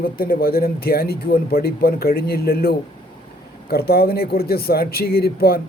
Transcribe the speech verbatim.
ദൈവത്തിൻ്റെ വചനം ധ്യാനിക്കുവാൻ പഠിപ്പാൻ കഴിഞ്ഞില്ലല്ലോ. കർത്താവിനെക്കുറിച്ച് സാക്ഷീകരിപ്പാൻ